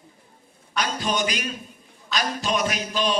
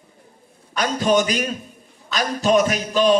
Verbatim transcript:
an tho ding an tho thai to